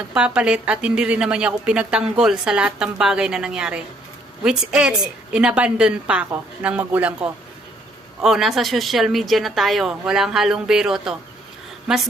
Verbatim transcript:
nagpapalit at hindi rin naman niya ako pinagtanggol sa lahat ng bagay na nangyari. Which is, inabandon pa ako ng magulang ko. Oh, nasa social media na tayo. Walang halong biro to. Mas